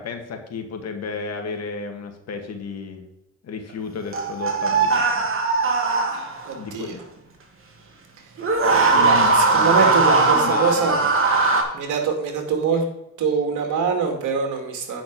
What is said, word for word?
pensa a chi potrebbe avere una specie di rifiuto del prodotto americano. Oddio. Secondo me questa cosa mi ha dato, mi ha dato molto una mano, però non mi sta